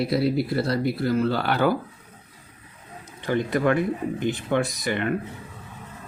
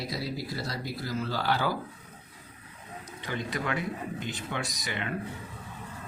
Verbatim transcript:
পাইকারি বিক্রেতার বিক্রয় মূল্য আরও, তো লিখতে পারি বিশ পার্সেন্ট